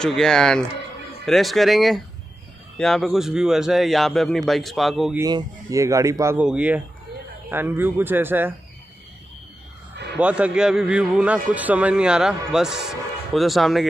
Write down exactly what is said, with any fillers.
चुके हैं and rest करेंगे। यहाँ पे कुछ व्यू ऐसा है, यहाँ पे अपनी बाइक्स पार्क हो गई हैं, ये गाड़ी पार्क हो गई है एंड व्यू कुछ ऐसा है। बहुत थक गया अभी, व्यू व्यू ना कुछ समझ नहीं आ रहा, बस उधर सामने